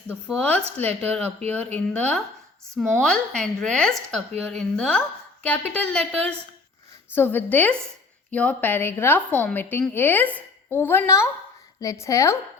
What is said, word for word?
The first letter appear in the small and rest appear in the capital letters. So with this, your paragraph formatting is over now. Let's have